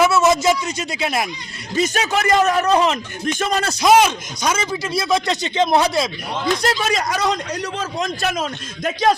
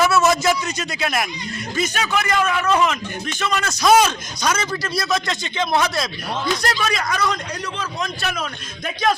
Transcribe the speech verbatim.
বরযাত্রী দেখে নেন, বিশে করি আরোহণ বিশ্ব মানে সার সারে পিঠে বিয়ে করতেছে কে মহাদেব, বিশে করি আরোহণ এই লোকের পঞ্চানন দেখিয়া